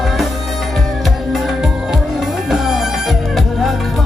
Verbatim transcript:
(no speech)